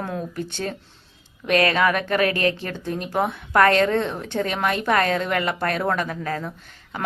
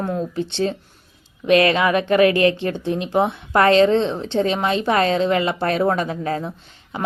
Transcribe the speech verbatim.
മൂപ്പിച്ച് വേഗം അതൊക്കെ റെഡിയാക്കി എടുത്തു. ഇനിയിപ്പോൾ പയർ ചെറിയമ്മായി പയർ വെള്ളപ്പയർ കൊണ്ടുവന്നിട്ടുണ്ടായിരുന്നു.